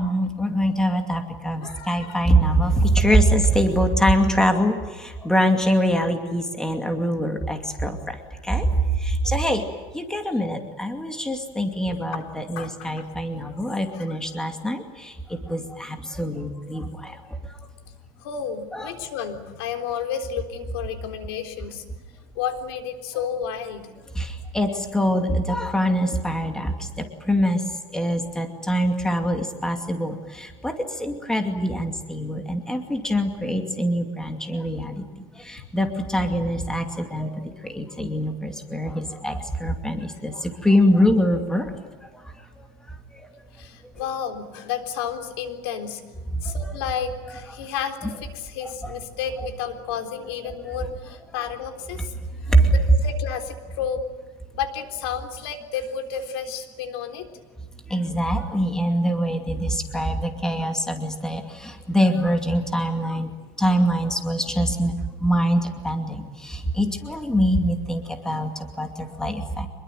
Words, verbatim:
We're going to have a topic of sci-fi novel features a stable time travel, branching realities, and a ruler ex-girlfriend. Okay, so hey, you get a minute? I was just thinking about that new sci-fi novel I finished last night. It was absolutely wild. Oh, which one? I am always looking for recommendations. What made it so wild? It's called the Cronus Paradox. The premise is that time travel is possible, but it's incredibly unstable, and every jump creates a new branch in reality. The protagonist accidentally creates a universe where his ex girlfriend is the supreme ruler of Earth. Wow, that sounds intense. So, like, he has to fix his mistake without causing even more paradoxes? That's a classic trope, but it sounds like they put a fresh spin on it. Exactly, and the way they describe the chaos of this di- diverging timeline timelines was just mind bending. It really made me think about the butterfly effect.